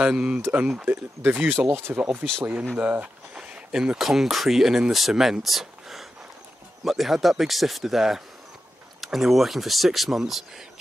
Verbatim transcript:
and and they've used a lot of it, obviously, in the in the concrete and in the cement. But they had that big sifter there, and they were working for six months